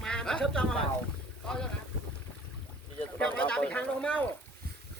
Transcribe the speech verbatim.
mà mà chấp cho mà có cho nè cho người ta bị thằng đâu mau